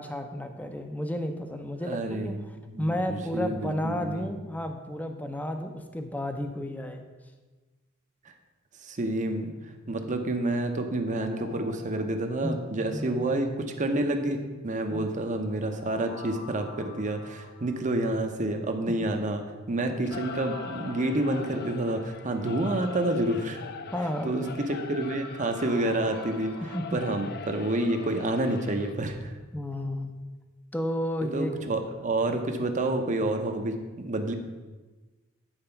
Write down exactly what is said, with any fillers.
छाट ना करे, मुझे नहीं पसंद। मुझे लगता है कि मैं पूरा बना दूं, हाँ पूरा बना दूं, उसके बाद ही कोई आए। सेम। मतलब कि मैं तो अपनी बहन के ऊपर गुस्सा कर देता था, जैसे वो आई कुछ करने लगी, मैं बोलता था मेरा सारा चीज़ खराब कर दिया, निकलो यहाँ से, अब नहीं आना। मैं किचन का गेट ही बंद कर देता था। हाँ, धुआं आता था जरूर तो हाँ। उसके चक्कर में खांसी वगैरह आती थी। पर हम पर वही ये कोई आना नहीं चाहिए पर। हम्म, तो तो ये कुछ और, और कुछ बताओ, कोई और हॉबी बदली।